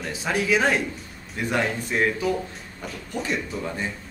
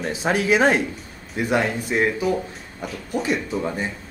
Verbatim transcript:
ね、さりげないデザイン性と、あとポケットがね